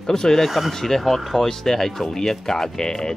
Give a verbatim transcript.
咁所以咧，今次咧 Hot Toys 咧喺做呢一架嘅